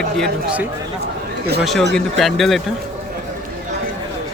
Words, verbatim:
দিয়ে ঢুকছি, এর পাশেও কিন্তু প্যান্ডেল। এটা